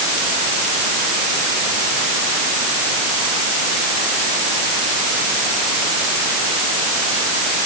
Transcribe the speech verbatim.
(no speech)